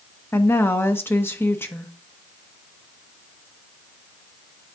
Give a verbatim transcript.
And now as to his future.